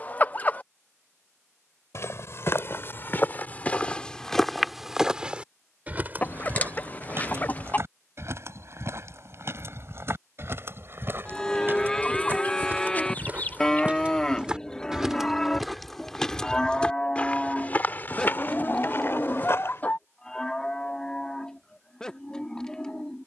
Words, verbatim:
(no speech)